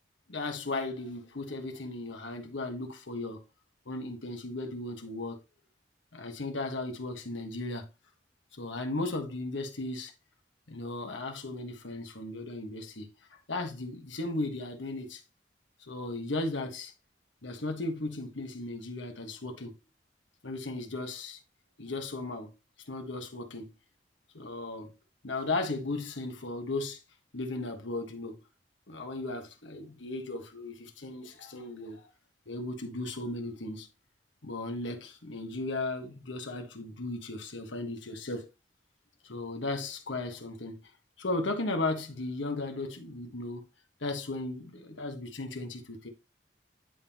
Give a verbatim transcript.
That's why they will put everything in your hand. Go and look for your own internship. Where do you want to work? I think that's how it works in Nigeria. So and most of the universities, you know, I have so many friends from the other university. That's the, the same way they are doing it. So it's just that there's nothing put in place in Nigeria that's working. Everything is just it's just somehow. It's not just working. So now that's a good thing for those living abroad, you know. Uh, When you have uh, the age of uh, fifteen, sixteen, you- you're able to do so many things. But unlike Nigeria, you just have to do it yourself, find it yourself. So that's quite something. So talking about the young adult, you know, that's when that's between twenty to thirty.